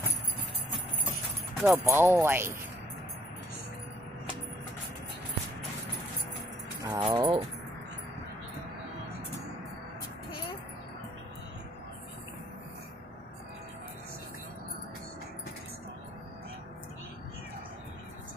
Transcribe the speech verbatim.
Good boy. Oh.